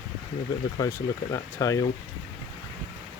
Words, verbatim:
A bit of a closer look at that tail.